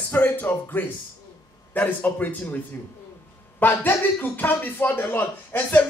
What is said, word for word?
spirit of grace that is operating with you. But David could come before the Lord and say,